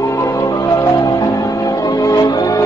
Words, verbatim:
(no speech)